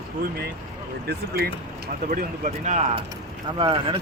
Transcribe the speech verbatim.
தூய்மை, டிசிப்ளின், மற்றபடி வந்து பார்த்திங்கன்னா நம்ம நினச்ச